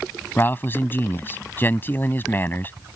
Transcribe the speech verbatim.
Ralph was ingenious, genteel in his manners,